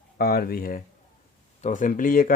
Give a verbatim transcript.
Are भी है। तो सिंपली ये